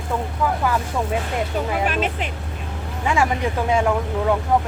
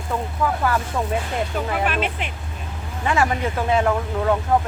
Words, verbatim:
ตรงข้อความส่งเมสเสจตรงไหนลูกนั่นแหละมันอยู่ตรงไหนลองหนูลองเข้าไป